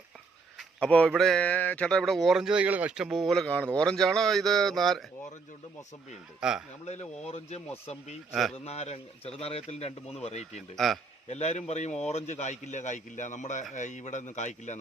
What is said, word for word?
അപ്പോൾ ഇവിടെ ചേട്ടാ ഇവിടെ ഓറഞ്ച് തൈകൾ ഇഷ്ടംപോലെ കാണുന്നു. ഓറഞ്ചാണോ ഇത്? ഓറഞ്ച് ഉണ്ട്, മൊസംബി ഉണ്ട്. നമ്മളതിൽ ഓറഞ്ച്, മൊസംബി, ചെറുനാരങ്ങ, ചെറുനാരകത്തിൽ രണ്ട് മൂന്ന് വെറൈറ്റി ഉണ്ട്. എല്ലാവരും പറയും ഓറഞ്ച് കായ്ക്കില്ല കായ്ക്കില്ല നമ്മുടെ ഇവിടെ നിന്ന് കായ്ക്കില്ല.